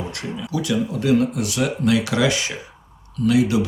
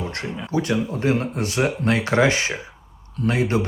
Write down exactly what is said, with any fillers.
Путін один з найкращих, найдобріших